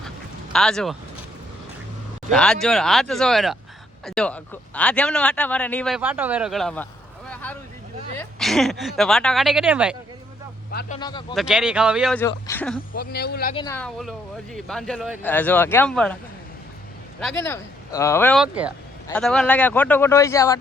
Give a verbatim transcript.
આ જો હાથ જો હાથ જો એનો જો હાથ એમને વાટા મારે નહીં ભાઈ પાટો વેરો ગળામાં હવે સારું જીજુ તો પાટો કાઢી કાઢી ભાઈ પાટો નો તો કેરી ખાવા આવી આવજો કોકને એવું લાગે ને ઓલો હજી બાંધેલો હોય જો કેમ પણ લાગે ને હવે ઓકે આ તો મને લાગે ખોટો ખોટો હોય છે આ